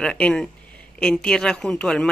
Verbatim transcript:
en, en tierra junto al mar.